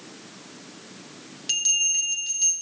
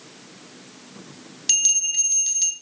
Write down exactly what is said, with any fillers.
(no speech)